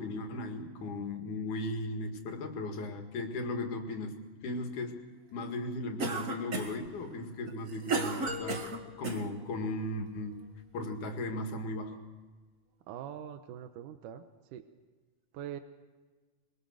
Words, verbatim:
opinión ahí como muy inexperta, pero o sea, ¿qué, qué es lo que tú opinas? ¿Piensas que es más difícil empezar siendo gordito o piensas que es más difícil empezar como con un porcentaje de masa muy bajo? Oh, qué buena pregunta. Sí. Pues